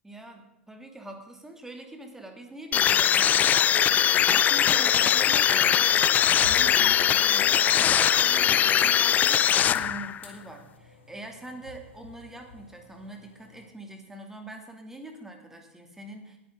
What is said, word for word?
Ya, tabii ki haklısın. Şöyle ki mesela biz niye birbirimize Çünkü mesela diyoruz ya, "Benim bildiklerim yanlış, senin bildiklerin farklı." sorumlulukları var. Eğer sen de onları yapmayacaksan, onlara dikkat etmeyeceksen o zaman ben sana niye yakın arkadaş diyeyim? Senin